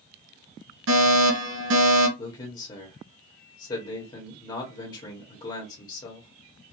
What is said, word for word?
"Look in, sir," said Nathan, not venturing a glance himself.